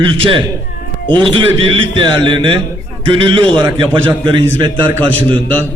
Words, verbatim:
ülke, ordu ve birlik değerlerine gönüllü olarak yapacakları hizmetler karşılığında